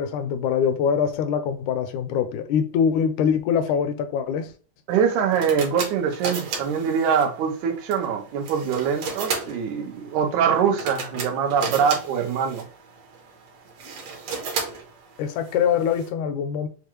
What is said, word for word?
interesante para yo poder hacer la comparación propia. ¿Y tu película favorita cuál es? Esa es eh, Ghost in the Shell, también diría Pulp Fiction o Tiempos Violentos, y otra rusa llamada Brat o Hermano. Esa creo haberla visto en algún momento.